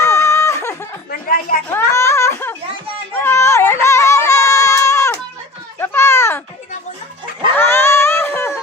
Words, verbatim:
Mandaya. Ah! Yan, yan. Ah! Yan na! Yan pa! Ah!